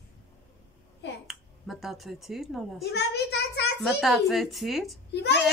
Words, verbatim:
מתי תצאית? לא לעשות. מתי תצאית?